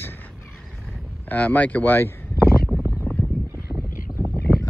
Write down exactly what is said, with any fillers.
uh, make our way